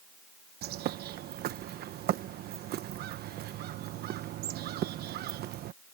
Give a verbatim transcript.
(no speech)